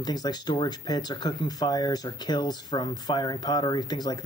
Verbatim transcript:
things like storage pits or cooking fires or kilns from firing pottery, things like that.